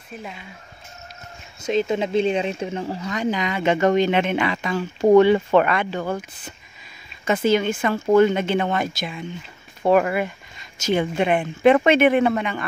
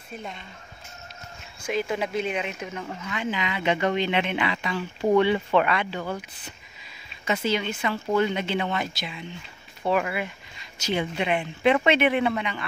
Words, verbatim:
sila. So ito, nabili na rin ito ng Ohana. Gagawin na rin atang pool for adults. Kasi yung isang pool na ginawa dyan for children. Pero pwede rin naman ang